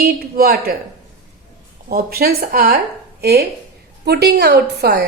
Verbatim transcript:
heat water. Options are A. Putting out fire,